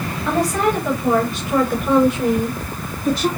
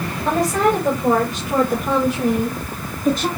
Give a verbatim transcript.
On the side of the porch toward the palm tree, the